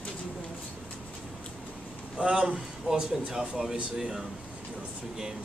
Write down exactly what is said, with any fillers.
Um, well, it's been tough, obviously. Um, you know, three games